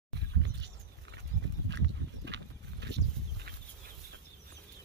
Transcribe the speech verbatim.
(no speech)